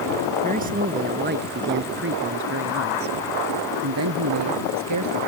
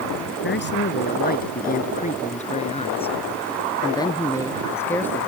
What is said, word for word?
Very slowly a light began to creep in his gray eyes, and then he made it less carefully.